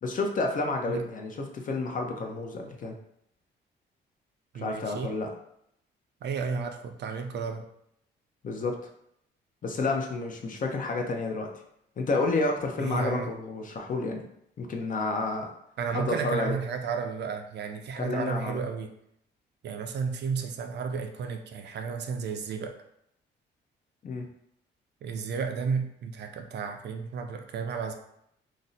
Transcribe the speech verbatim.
بس شفت افلام عجبتني، يعني شفت فيلم حرب كرموز قبل كده، مش عارف تعرفه ولا ماشي. لا. اي اي عارفه بتاع امير كرارة. بالظبط. بس لا، مش مش مش فاكر حاجة تانية دلوقتي. انت قول لي ايه اكتر فيلم في عجبك واشرحه لي، يعني يمكن ع- انا ابدا ممكن اتفرج اكلمك عن حاجات عليه. عربي بقى، يعني في حاجات كلمني عربي عن حلوه عربي. قوي. يعني مثلا في مسلسل عربي ايكونيك، يعني حاجه مثلا زي الزيبق. امم. الزيبق ده بتاع بتاع كريم محمود عبد كريم عبد العزيز.